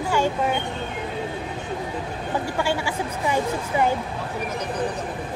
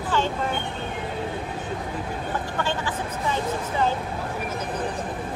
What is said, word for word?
Hyper. Pag di pa kayo nakasubscribe, subscribe.